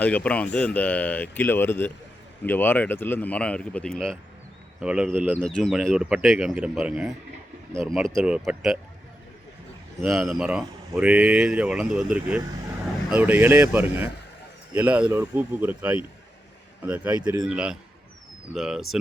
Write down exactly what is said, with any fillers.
அதுக்கப்புறம் வந்து இந்த கீழே வருது. இங்கே வர இடத்துல இந்த மரம் இருக்குது பார்த்தீங்களா, வளருது இல்லை, இந்த ஜூம் பண்ணி இதோட பட்டையை காமிக்கிறேன் பாருங்கள். இந்த ஒரு மரத்தோட பட்டை இதுதான் அந்த மரம், ஒரே இதில் வளர்ந்து வந்திருக்கு. அதோட இலையை பாருங்கள், இலை அதில் ஒரு பூ பூக்கிற காய், அந்த காய் தெரியுதுங்களா, அந்த